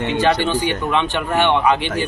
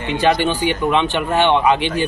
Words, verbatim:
तीन चार दिनों से ये प्रोग्राम चल रहा है और आगे भी